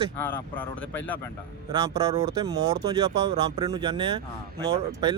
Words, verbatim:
ਤੇ? ਹਾਂ ਰਾਮਪੁਰਾ ਰੋਡ ਤੇ ਪਹਿਲਾ ਪਿੰਡ ਆ। ਰਾਮਪੁਰਾ ਰੋਡ ਤੇ ਮੋੜ ਤੋਂ ਜੇ ਆਪਾਂ ਰਾਮਪੁਰੇ ਨੂੰ ਜਾਂਦੇ ਆ, ਮੋੜ ਪਹਿਲਾਂ